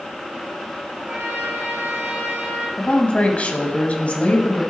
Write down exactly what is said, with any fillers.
The bomb Frank's shoulders was laid with